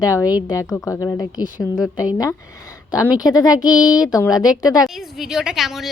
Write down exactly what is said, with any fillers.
দাও। এই দেখো কাঁকড়াটা কি সুন্দর, তাই না? তো আমি খেতে থাকি, তোমরা দেখতে থাকো। ভিডিওটা কেমন